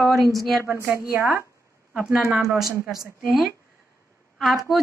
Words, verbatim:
और इंजीनियर बनकर ही आप अपना नाम रोशन कर सकते हैं। आपको